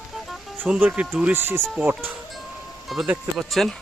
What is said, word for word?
সুন্দর একটি tourist spot আপনারা দেখতে পাচ্ছেন।